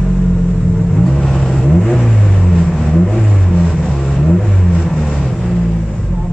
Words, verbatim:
(no speech)